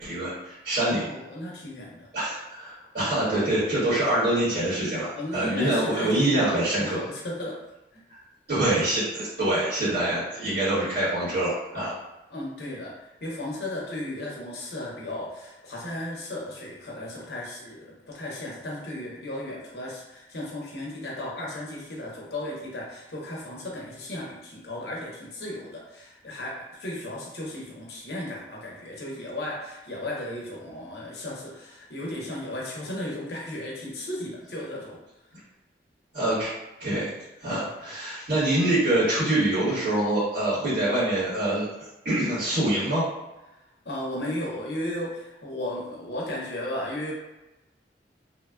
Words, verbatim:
一个山里。哦，那挺远的。啊，对对，这都是二十多年前的事情了，哦，那呃，真的我我印象很深刻。好的。对，现对，现在应该都是开房车了，啊。嗯，对的，因为房车的对于那种适合比较爬山涉水可能是不太现不太现实，但是对于比较远途的，像从平原地带到二三阶梯的走高位地带，就开房车感觉是性价比挺高的，而且挺自由的，还最主要是就是一种体验感吧，感觉就野外野外的一种呃像是有点像野外求生的一种感觉，挺刺激的，就那种。OK，啊，那您这个出去旅游的时候，呃，会在外面呃宿营吗？呃，我没有，因为我我感觉吧，因为